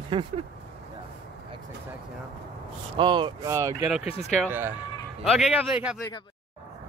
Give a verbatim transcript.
Yeah, X X X, you know? Oh, uh, Ghetto Christmas Carol? Yeah. yeah. Okay, can't play, can't play, can't play.